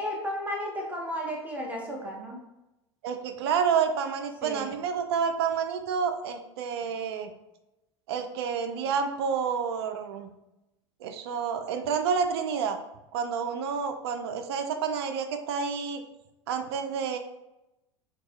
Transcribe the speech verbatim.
El pan manito como el de aquí, el de azúcar, ¿no? Es que claro, el pan manito, sí. Bueno, a mí me gustaba el pan manito, este, el que vendían por eso, entrando a la Trinidad, cuando uno, cuando esa, esa panadería que está ahí antes de